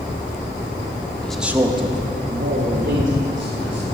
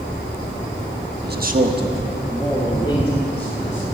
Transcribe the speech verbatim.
It's a sort of moral neediness.